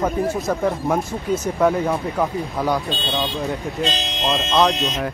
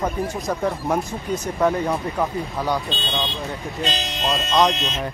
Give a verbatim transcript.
तीन सौ सत्तर मनसूख से पहले यहाँ पे काफ़ी हालात ख़राब रहते थे और आज जो है